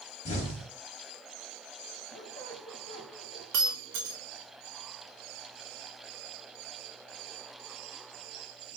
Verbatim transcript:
(no speech)